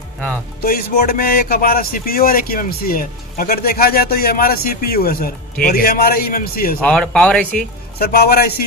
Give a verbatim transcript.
हाँ। तो इस बोर्ड में एक हमारा सीपीयू और एक ईएमएमसी है। अगर देखा जाए तो ये हमारा सीपीयू है सर, और ये हमारा ईएमएमसी है सर। और power IC sir, power IC